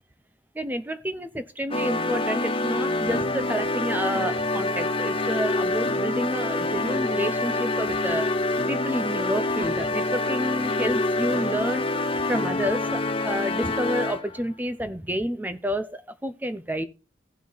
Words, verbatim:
Yeah, networking is extremely important. It's not just uh, collecting uh, contacts. It's uh, about building a genuine relationship with the people in your work field. Networking helps you learn from others, uh, discover opportunities, and gain mentors who can guide.